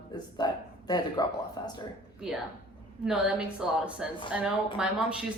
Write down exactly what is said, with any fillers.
is that they had to grow up a lot faster. Yeah. No, that makes a lot of sense. I know my mom, she's